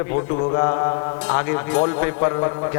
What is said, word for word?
photo होगा, आगे wallpaper